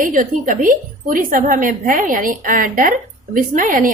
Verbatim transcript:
जो थी कभी पूरी सभा में भय यानी डर, विस्मय यानी